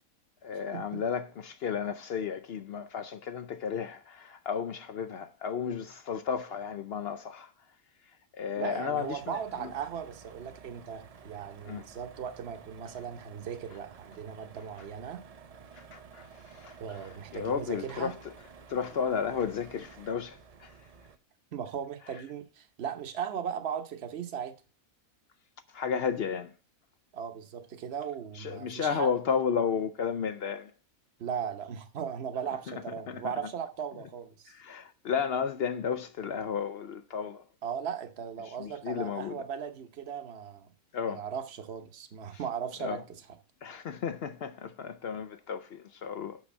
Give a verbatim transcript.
آه، عامله لك مشكله نفسيه اكيد، ما فعشان كده انت كارهها او مش حاببها او مش بتستلطفها يعني بمعنى اصح. لا آه، انا ما يعني هو عنديش بقعد على م... القهوة، بس اقول لك امتى يعني م- بالظبط، وقت ما يكون مثلا هنذاكر بقى عندنا مادة معينة يا ومحتاجين راجل تروح نذاكرها. ت- تروح تقعد على القهوه تذاكر في الدوشه؟ ما هو محتاجين. لا مش قهوة بقى، بقعد في كافيه ساعتها. حاجه هاديه يعني؟ اه بالظبط كده، مش وما مش فيش قهوه حد. وطاوله وكلام من ده يعني؟ لا لا انا بلعب شطرنج، ما بعرفش العب طاولة خالص. لا انا قصدي يعني دوشه القهوه والطاوله. اه لا، انت لو مش مش قصدك دي على اللي قهوة موجوده. بلدي وكده، ما ما اه. نعرفش خالص، ما ما اعرفش اه. اركز حتى. تمام، بالتوفيق ان شاء الله.